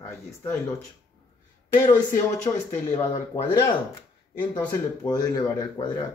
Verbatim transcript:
Ahí está el ocho. Pero ese ocho está elevado al cuadrado. Entonces le puedo elevar al cuadrado.